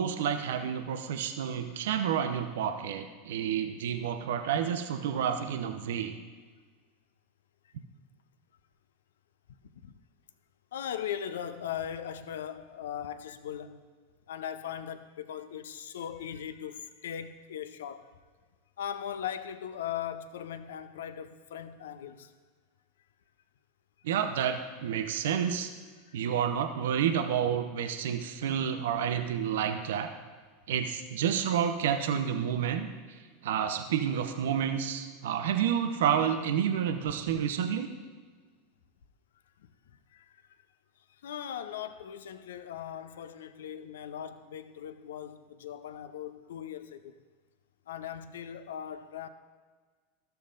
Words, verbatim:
almost like having a professional camera in your pocket. It democratizes photography in a way. Uh, really, the uh, as- uh, accessible, and I find that because it's so easy to f- take a shot, I'm more likely to uh, experiment and try different angles. Yeah, that makes sense. You are not worried about wasting fill or anything like that. It's just about capturing the moment. Uh, speaking of moments, uh, have you traveled anywhere interesting recently? Uh, not recently, uh, unfortunately. My last big trip was Japan about two years ago, and I'm still uh,